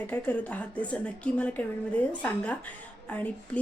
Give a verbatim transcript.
काय करत आहात ते नक्की मला कमेंटमध्ये सांगा आणि प्लीज